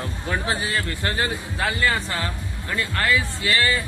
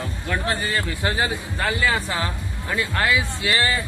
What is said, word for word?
गणपतीचे विसर्जन जाल्लें आसा आणि आयज हे